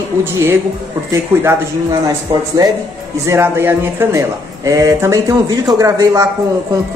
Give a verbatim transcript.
o Diego por ter cuidado de mim lá na Sports Lab e zerado aí a minha canela. É, também tem um vídeo que eu gravei lá com, com